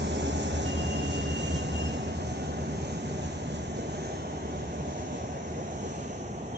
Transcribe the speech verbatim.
(no speech)